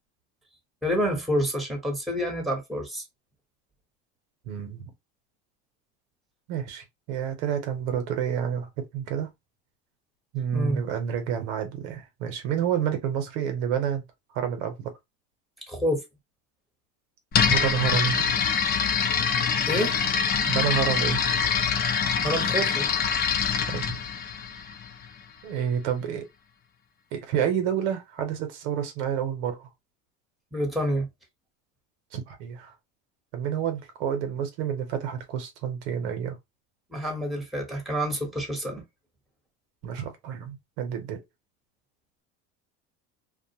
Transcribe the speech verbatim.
غالبا الفرس، عشان القادسية دي يعني على الفرس. مم. ماشي، هي طلعت إمبراطورية يعني وحاجات من كده. مم، مم. نبقى نراجع مع ال... ماشي. مين هو الملك المصري اللي بنى الهرم الأكبر؟ خوف. وبنى هرم ايه؟ بنى هرم إيه؟ هرم خوفو. إيه طب إيه؟ إيه في أي دولة حدثت الثورة الصناعية لأول مرة؟ بريطانيا. صحيح. طب مين هو القائد المسلم اللي فتح القسطنطينية؟ محمد الفاتح، كان عنده ستاشر سنة. ما شاء الله يعني قد الدنيا.